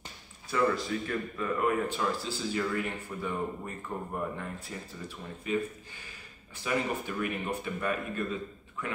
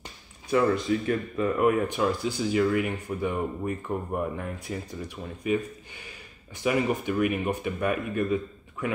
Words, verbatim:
Taylor, so you get the, oh yeah, Taurus, this is your reading for the week of uh, nineteenth to the twenty-fifth. Starting off the reading off the bat, you get the